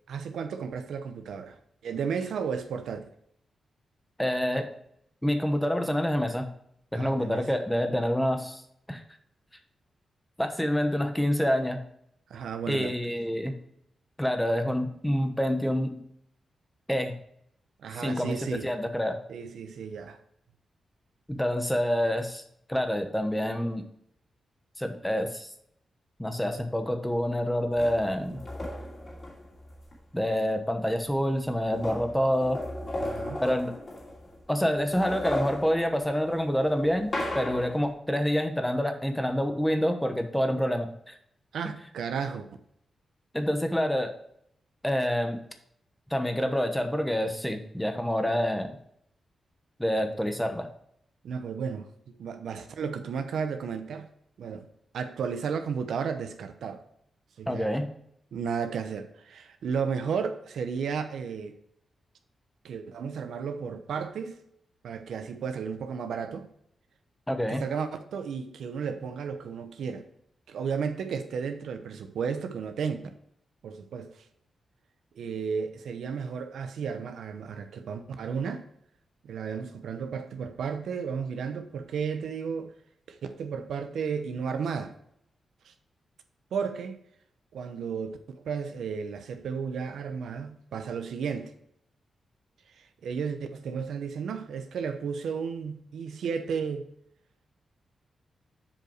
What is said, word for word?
¿Hace cuánto compraste la computadora? ¿Es de mesa o es portátil? Eh, Mi computadora personal es de mesa. Es una Ah, de computadora que mesa. debe tener unos, fácilmente unos quince años. Ajá, bueno, la... Y claro, es un, un Pentium E Ajá, cinco sí, mil sí. setecientos creo. Sí, sí, sí, ya. Entonces, claro, y también se- es, no sé, hace poco tuve un error de, de pantalla azul, se me borró todo. Ajá. Pero, o sea, eso es algo que a lo mejor podría pasar en otra computadora también, pero duré como tres días instalando, la- instalando Windows porque todo era un problema. Ah, carajo. Entonces, claro, eh, también quiero aprovechar porque sí, ya es como hora de, de actualizarla. No, pues bueno, ba- basado en lo que tú me acabas de comentar, bueno, actualizar la computadora descartado. Eso Ok, ya nada que hacer. Lo mejor sería eh, que vamos a armarlo por partes para que así pueda salir un poco más barato, que ok. salga más barato y que uno le ponga lo que uno quiera. Obviamente que esté dentro del presupuesto que uno tenga, por supuesto. Eh, sería mejor así, arma, arma- que vamos a armar una, que la vayamos comprando parte por parte, vamos mirando. ¿Por qué te digo que parte por parte y no armada? Porque cuando tú compras eh, la C P U ya armada, pasa lo siguiente. Ellos pues, te muestran, dicen, no, es que le puse un i siete